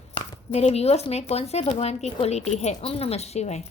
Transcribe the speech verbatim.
मेरे व्यूअर्स में कौन से भगवान की क्वालिटी है? ओम नमः शिवाय।